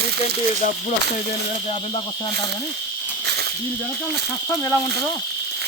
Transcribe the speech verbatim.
vacant డబ్బులు వస్తాయి వేలు వేలకు యాభై దాకా వస్తాయి అంటారు కానీ దీని వెనకాల కష్టం ఎలా ఉంటుందో